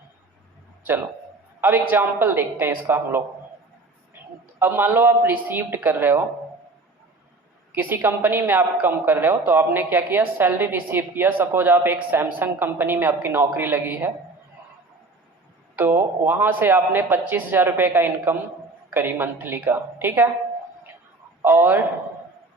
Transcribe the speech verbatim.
चलो अब एग्जाम्पल देखते हैं इसका हम लोग। अब मान लो आप रिसीव्ड कर रहे हो, किसी कंपनी में आप काम कर रहे हो, तो आपने क्या किया, सैलरी रिसीव किया। सपोज आप एक सैमसंग कंपनी में आपकी नौकरी लगी है, तो वहाँ से आपने पच्चीस हज़ार रुपये का इनकम करी मंथली का, ठीक है। और